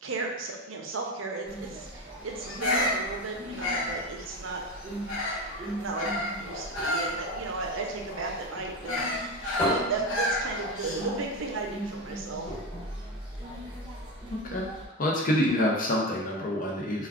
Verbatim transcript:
care so you know, self-care, it's it's it's managed a little bit, you know, but it's not not like it used to be, and that, you know, I I take a bath at night, and that that's kind of the the big thing I do for myself. Okay. Well, it's good that you have something, number one, that you've